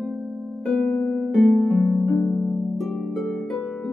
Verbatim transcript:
(no speech)